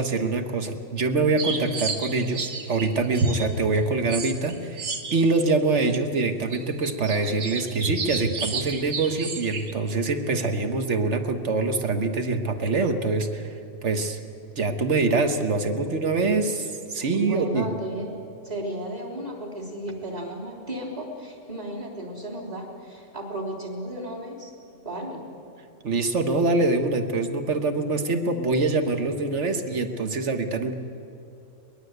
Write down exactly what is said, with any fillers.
hacer una cosa, yo me voy a contactar con ellos ahorita mismo, o sea, te voy a colgar ahorita y los llamo a ellos directamente pues para decirles que sí, que aceptamos el negocio y entonces empezaríamos de una con todos los trámites y el papeleo. Entonces, pues ya tú me dirás, ¿lo hacemos de una vez? ¿Sí o Bueno, no? de- sería de una, porque si esperamos más tiempo, imagínate, no se nos da. Aprovechemos de una vez, ¿vale? Listo, no, dale de una, entonces no perdamos más tiempo, voy a llamarlos de una vez y entonces ahorita en un